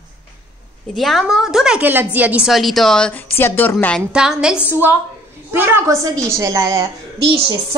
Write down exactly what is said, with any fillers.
Vediamo. Dov'è che la zia di solito si addormenta? Nel suo? Però cosa dice? La, dice